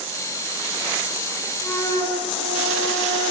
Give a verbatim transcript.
(no speech)